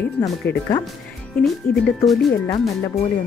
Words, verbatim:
നമുക്ക് എടുക്കാം. ഇനി ഇതിൻ്റെ തൊലിയെല്ലാം നല്ലപോലെ